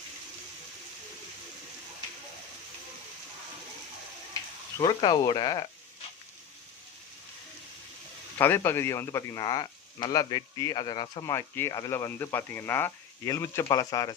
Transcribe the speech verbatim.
சுரக்காவோட தலைப்பகுதியை வந்து பார்த்திங்கன்னா நல்லா வெட்டி அதை ரசமாக்கி அதில் வந்து பார்த்திங்கன்னா எலுமிச்சை பழ சாறை